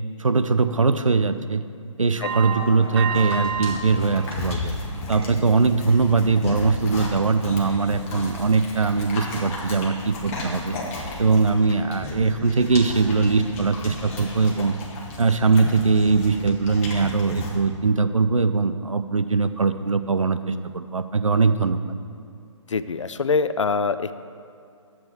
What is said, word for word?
ছোট, ছোট খরচ হয়ে যাচ্ছে, এই স খরচগুলো থেকে আরকি বের হয়ে আসতে পারবো। তো আপনাকে অনেক ধন্যবাদ এই পরামর্শগুলো দেওয়ার জন্য। আমার এখন অনেকটা আমি বুঝতে পারছি যে আমার কি করতে হবে এবং আমি আ এখন থেকেই সেগুলো লিস্ট করার চেষ্টা করব এবং আ সামনে থেকে এই বিষয়গুলো নিয়ে আরো একটু চিন্তা করব এবং অপ্রয়োজনীয় খরচগুলো কমানোর চেষ্টা করব। আপনাকে অনেক ধন্যবাদ। জি, জি। আসলে আ